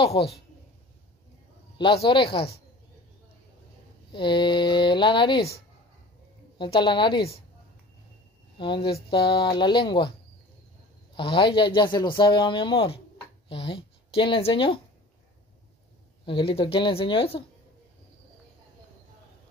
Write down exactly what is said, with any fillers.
ojos, las orejas, eh, la nariz. ¿Dónde está la nariz? ¿Dónde está la lengua? Ay, ya, ya se lo sabe, ¿no, mi amor? Ay, ¿quién le enseñó? Angelito, ¿quién le enseñó eso?